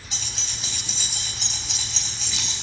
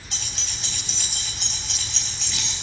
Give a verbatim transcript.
(no speech)